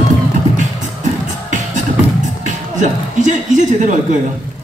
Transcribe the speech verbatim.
자, 이제 이제 제대로 할 거예요.